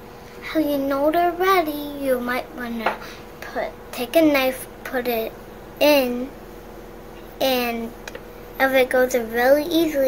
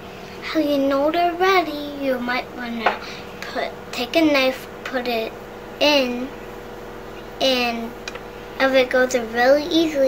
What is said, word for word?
How you know they're ready, you might want to put take a knife, put it in, and if it goes really easily,